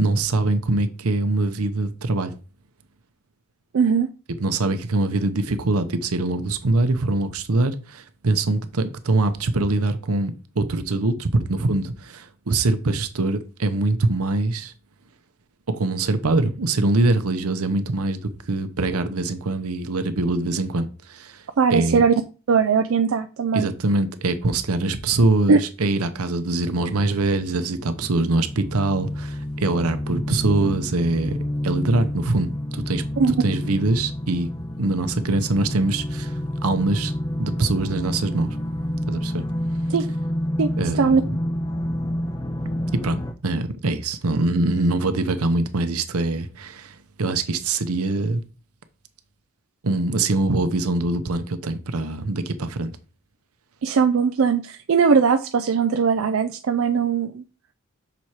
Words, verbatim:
não sabem como é que é uma vida de trabalho. Uhum. Tipo, não sabem o que é que é uma vida de dificuldade. Tipo, saíram logo do secundário, foram logo estudar, pensam que, que estão aptos para lidar com outros adultos, porque no fundo o ser pastor é muito mais, ou como um ser padre, o ser um líder religioso é muito mais do que pregar de vez em quando e ler a Bíblia de vez em quando. Claro, é, é ser orientador, é orientar também. Exatamente, é aconselhar as pessoas, é ir à casa dos irmãos mais velhos, é visitar pessoas no hospital, é orar por pessoas, é, é liderar, no fundo. Tu tens, tu tens vidas e na nossa crença nós temos almas de pessoas nas nossas mãos. Estás a perceber? Sim, sim, é, totalmente. E pronto, é, é isso. Não, não vou divagar muito mais. Isto é... Eu acho que isto seria um, assim, uma boa visão do, do plano que eu tenho para daqui para a frente. Isso é um bom plano. E na verdade, se vocês vão trabalhar antes, também não...